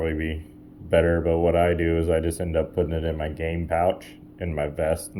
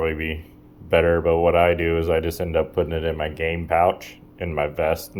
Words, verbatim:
probably be better, but what I do is I just end up putting it in my game pouch in my vest